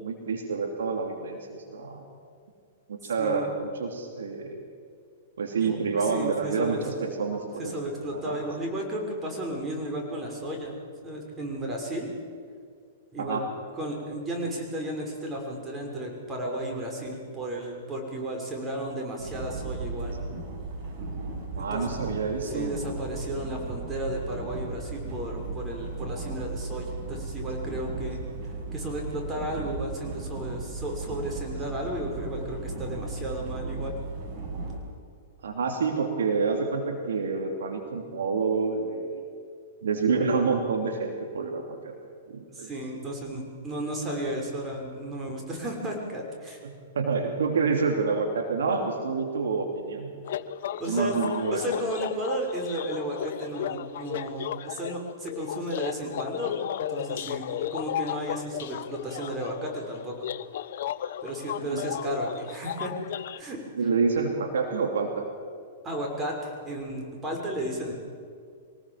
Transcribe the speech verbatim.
muy triste ver toda la violencia, ¿no? Mucha, Sí, muchos, eh, pues sí, como, privaban sí, de la se vida a muchas sobre, personas se por eso. sobreexplotaba igual. Igual creo que pasa lo mismo, igual con la soya, ¿sabes? En Brasil, igual Ajá, con, ya no existe, ya no existe la frontera entre Paraguay y Brasil por el, porque igual sembraron demasiada soya igual. ah, no Entonces, sabía sí, eso. desaparecieron la frontera de Paraguay y Brasil por, por, el, por la siembra de soya. Entonces, igual creo que, que sobreexplotar algo, igual siempre sobre, so- sobresembrar algo, igual, igual creo que está demasiado mal, igual. Ajá, sí, porque hace cuenta que el Juanito Modo eh, desvivió a un montón de gente por el aguacate. Sí, entonces no, no sabía eso, ahora no me gusta el aguacate. ¿Tú qué dices del aguacate? No, pues tú di tu opinión. O Tú sea, más bien o sea, como el Ecuador es el, el aguacate no, no, o sea, no, se consume de vez en cuando, entonces sí, como que no hay esa sobreexplotación del aguacate tampoco. Pero sí, pero sí es caro aquí. ¿le dicen aguacate o palta? Aguacate, en palta le dicen.